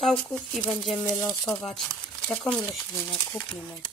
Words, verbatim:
kryształków i będziemy losować, jaką roślinę kupimy.